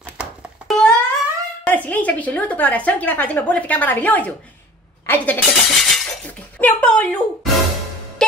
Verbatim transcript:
Silêncio absoluto pra oração que vai fazer meu bolo ficar maravilhoso. Meu bolo!